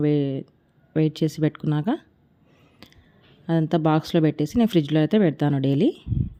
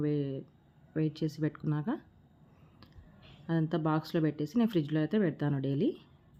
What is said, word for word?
వే wait చేసి పెట్టుకున్నాక అదంతా బాక్స్లో పెట్టేసి నేను ఫ్రిడ్జ్లో అయితే పెడతాను డైలీ.